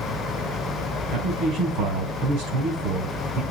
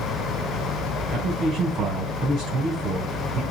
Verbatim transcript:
Application file, August twenty-fourth,